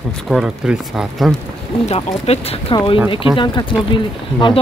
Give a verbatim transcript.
Skoro tri sata. Da, opet, kao i neki dan kad smo bili.